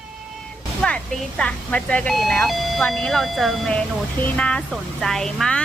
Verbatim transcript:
สวัสดีจ้ะมาเจอกันอีกแล้ววันนี้เราเจอเมนูที่น่าสนใจมาก